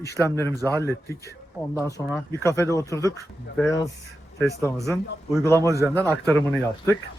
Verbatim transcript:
işlemlerimizi hallettik. Ondan sonra bir kafede oturduk. Beyaz Tesla'mızın uygulama üzerinden aktarımını yaptık.